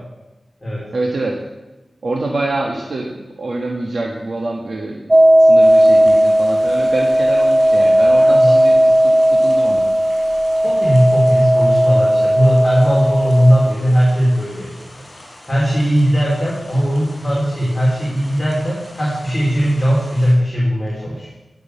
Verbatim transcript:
Evet. Evet evet. Orada bayağı işte oynamayacak bu adam e, sınır dışı edildi falan filan öyle garip şeyler olmuştu yani. Ben oradan sonra bir tutu- tutundum ona. Çok ilginç popülist konuşmalar işte. Bu Erdoğan sonrasından beri herkes böyle. Her şey iyi giderken ama onun tarzı şey, her şey iyi giderken ters bir şey içerik can sıkacak bir şey bulmaya çalışıyor.